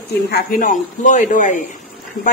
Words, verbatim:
กินค่ะพี่น้องโรยด้วยใบ